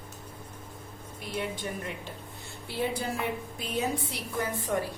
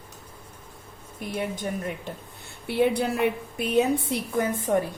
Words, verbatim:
P eight generator, P eight generate P N sequence sorry